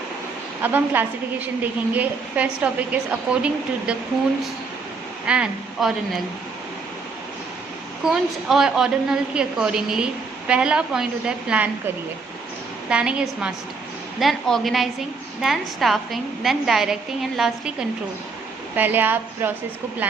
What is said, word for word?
अब हम क्लासिफिकेशन देखेंगे। First topic is according to the Coons and ordinal. Coons और ऑर्डिनल के अकॉर्डिंगली पहला पॉइंट होता है प्लान करिए, planning is must, then organising, then staffing, then directing and lastly control. पहले आप प्रोसेस को प्लान